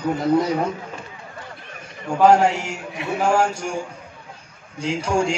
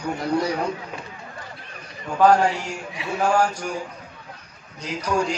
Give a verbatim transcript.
Nannay bang, baba na i gunawan to, din to di.